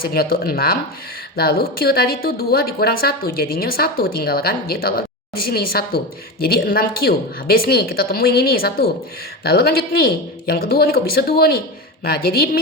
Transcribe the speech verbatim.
hasilnya tuh enam, lalu Q tadi tuh dua dikurang satu, jadinya satu tinggal kan, jadi taruh di sini satu, jadi enam Q. Habis nih kita temuin ini satu. Lalu lanjut nih, yang kedua nih kok bisa dua nih. Nah jadi